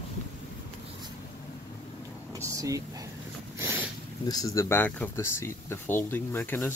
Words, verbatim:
The seat. This is the back of the seat, the folding mechanism.